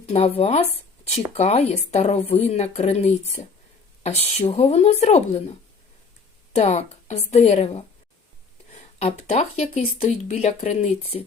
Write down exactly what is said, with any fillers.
На вас чекає старовинна криниця. А з чого воно зроблено? Так, з дерева. А птах, який стоїть біля криниці,